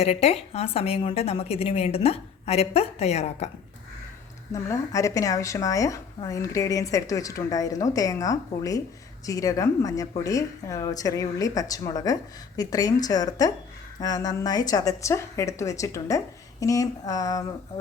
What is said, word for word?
വരട്ടെ. ആ സമയം കൊണ്ട് നമുക്കിതിന് വേണ്ടുന്ന അരപ്പ് തയ്യാറാക്കാം. നമ്മൾ അരപ്പിനാവശ്യമായ ഇൻഗ്രീഡിയൻസ് എടുത്തു വെച്ചിട്ടുണ്ടായിരുന്നു. തേങ്ങ, പുളി, ജീരകം, മഞ്ഞൾപ്പൊടി, ചെറിയുള്ളി, പച്ചമുളക് ഇത്രയും ചേർത്ത് നന്നായി ചതച്ച് എടുത്തു വെച്ചിട്ടുണ്ട്. ഇനി